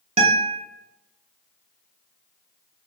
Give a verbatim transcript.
(no speech)